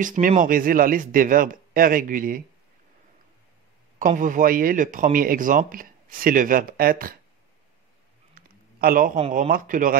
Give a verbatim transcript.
Juste mémoriser la liste des verbes irréguliers. Comme vous voyez, le premier exemple, c'est le verbe être. Alors, on remarque que le